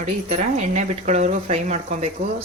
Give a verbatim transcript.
ನೋಡಿ ಈ ಥರ ಎಣ್ಣೆ ಬಿಟ್ಕೊಳ್ಳೋರು ಫ್ರೈ ಮಾಡ್ಕೊಬೇಕು.